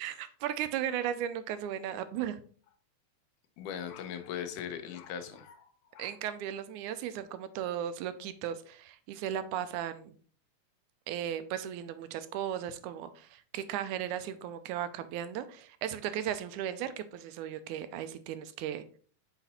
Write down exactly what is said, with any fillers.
Porque tu generación nunca sube nada. Bueno, también puede ser el caso. En cambio, los míos sí son como todos loquitos y se la pasan eh, pues subiendo muchas cosas, como que cada generación como que va cambiando, excepto que seas influencer, que pues es obvio que ahí sí tienes que